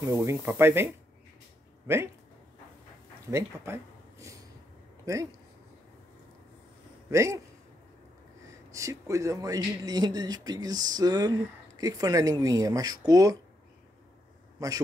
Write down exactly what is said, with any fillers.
Comer o ovinho com o papai, vem. Vem. Vem com o papai. Vem. Vem. Que coisa mais linda, espreguiçando. O que que foi na linguinha? Machucou? Machucou.